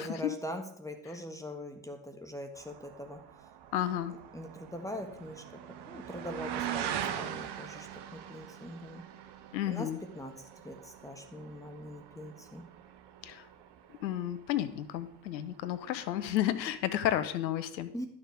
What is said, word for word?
гражданство и тоже же идет о- уже отчет этого. Ага. Не трудовая книжка, как, ну, трудовое представительство тоже, чтоб на пенсию не было. У нас Мгм. пятнадцать лет стаж минимальный на пенсию. М, Понятненько, понятненько. Ну, хорошо. Это хорошие новости.